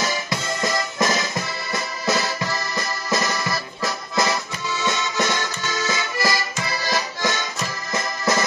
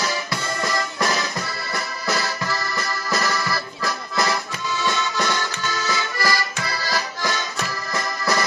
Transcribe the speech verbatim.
(no speech)